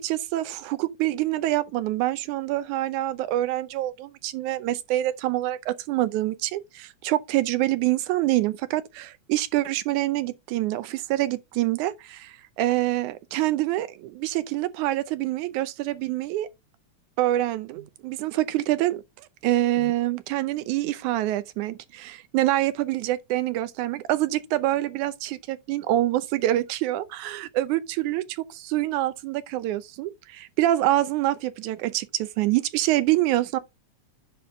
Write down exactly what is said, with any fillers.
Açıkçası hukuk bilgimle de yapmadım. Ben şu anda hala da öğrenci olduğum için ve mesleğe de tam olarak atılmadığım için çok tecrübeli bir insan değilim. Fakat iş görüşmelerine gittiğimde, ofislere gittiğimde e, kendimi bir şekilde parlatabilmeyi, gösterebilmeyi öğrendim. Bizim fakültede e, kendini iyi ifade etmek, neler yapabileceklerini göstermek, azıcık da böyle biraz çirkefliğin olması gerekiyor. Öbür türlü çok suyun altında kalıyorsun. Biraz ağzın laf yapacak açıkçası. Hani hiçbir şey bilmiyorsan